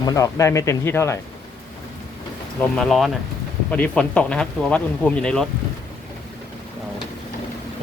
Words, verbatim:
มันออกได้ไม่เต็มที่เท่าไหร่ลมมาร้อนอ่ะพอดีฝนตกนะครับตัววัดอุณหภูมิอยู่ในรถ